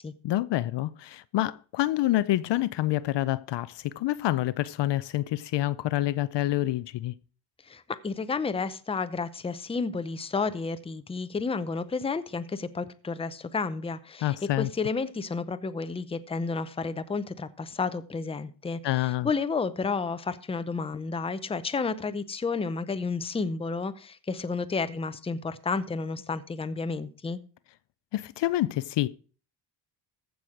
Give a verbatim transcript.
Sì. Davvero? Ma quando una regione cambia per adattarsi, come fanno le persone a sentirsi ancora legate alle origini? Ma il legame resta grazie a simboli, storie e riti che rimangono presenti anche se poi tutto il resto cambia. Ha E questi senso. elementi sono proprio quelli che tendono a fare da ponte tra passato e presente. Ah, Volevo però farti una domanda, e cioè c'è una tradizione o magari un simbolo che secondo te è rimasto importante nonostante i cambiamenti? effettivamente sì.